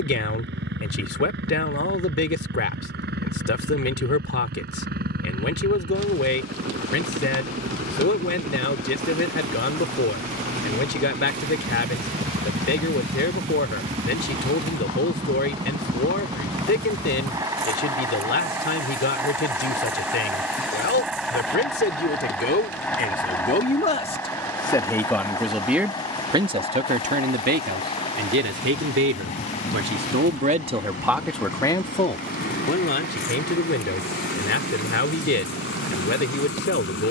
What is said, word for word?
gown, and she swept down all the biggest scraps and stuffed them into her pockets. And when she was going away, the prince said, "So it went now just as it had gone before." And when she got back to the cabins, the beggar was there before her. Then she told him the whole story and swore, thick and thin, it should be the last time he got her to do such a thing. "Well, the prince said you were to go, and so go you must," said Hacon Grizzlebeard. The princess took her turn in the bakehouse and did as Hacon bade her, where she stole bread till her pockets were crammed full. One night she came to the window and asked him how he did, and whether he would sell the gold.